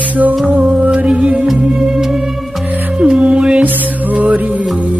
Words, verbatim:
소리 물소리